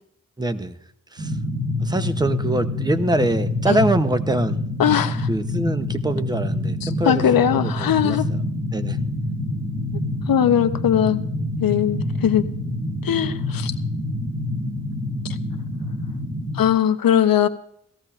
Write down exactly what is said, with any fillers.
네네. 사실 저는 그걸 옛날에 네. 짜장면 먹을 때만 아. 그 쓰는 기법인 줄 알았는데 아 템퍼레이처 그래요? 센서는 전 몰랐어요. 네네. 아 그렇구나. 네. 아 그러면